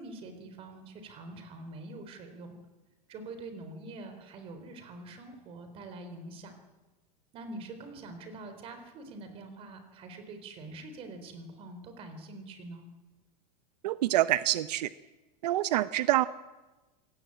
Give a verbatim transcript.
一些地方却常常没有水用，这会对农业还有日常生活带来影响。那你是更想知道家附近的变化，还是对全世界的情况都感兴趣呢？都比较感兴趣。那我想知道